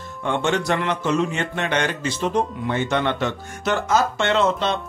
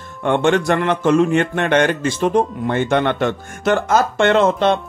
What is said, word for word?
बरेच जणांना कळून येत नाही, डायरेक्ट दिसतो तो मैदानातच. तर आत पैरा होता